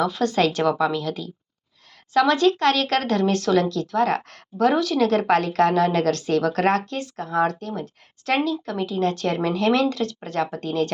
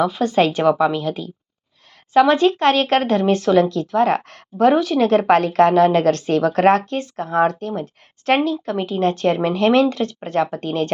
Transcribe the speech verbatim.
ફસાઈ જવા પામી હતી. સામાજિક કાર્યકર ધર્મેશ સોલંકી દ્વારા ભરૂચ નગરપાલિકાના નગરસેવક રાકેશ કહાર તેમજ સ્ટેન્ડિંગ કમિટીના ચેરમેન હેમેન્દ્ર પ્રજાપતિને